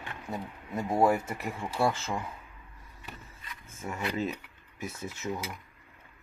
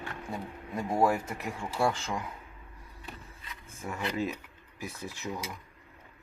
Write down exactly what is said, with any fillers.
не, не буває в таких руках, що взагалі після чого